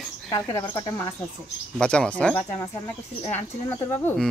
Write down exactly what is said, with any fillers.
কালকে আবার কটা মাছ আছে বাঁচা মাছ হ্যাঁ বাঁচা মাছ রান্না করছিল আনছিলেন না তোর বাবু